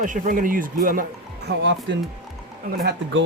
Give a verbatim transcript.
I'm not sure if I'm going to use glue. I'm not how often I'm going to have to go